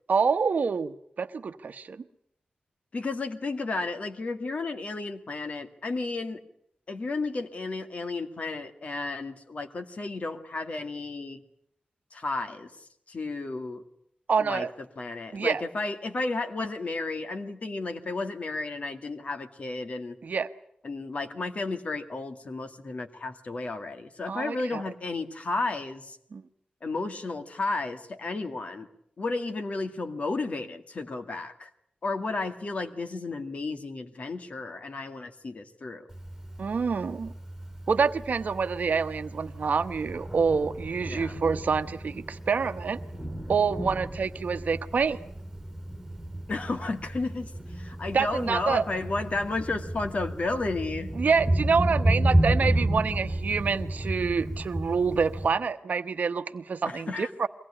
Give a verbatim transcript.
Oh, that's a good question. Because, like, think about it. Like, you're, if you're on an alien planet, I mean, if you're on, like, an alien planet and, like, let's say you don't have any ties to, oh, no. like, the planet. Yeah. Like, if I if I ha- wasn't married, I'm thinking, like, if I wasn't married and I didn't have a kid and, yeah. and like, my family's very old, so most of them have passed away already. So if oh, I really okay. don't have any ties, emotional ties to anyone, would I even really feel motivated to go back? Or would I feel like this is an amazing adventure and I want to see this through? Mm. Well, that depends on whether the aliens want to harm you or use yeah. you for a scientific experiment or want to take you as their queen. Oh my goodness. I That's don't another... know if I want that much responsibility. Yeah, do you know what I mean? Like, they may be wanting a human to, to rule their planet. Maybe they're looking for something different.